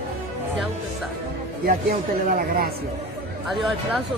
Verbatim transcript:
Ya usted sabe. ¿Y a quién usted le da la gracia? A Dios al plazo.